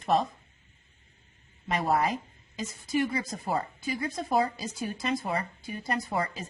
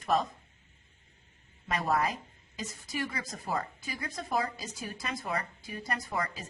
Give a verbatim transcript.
twelve. My y is two groups of four. Two groups of four is two times four. two times four is